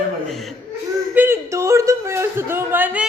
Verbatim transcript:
Beni doğurdun mu yoksa doğum anne?